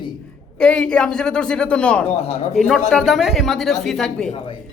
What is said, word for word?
এই আমি যেটা ধরছি এটা তো নট, এই নটটার দামে এই মাদিটা ফ্রি থাকবে।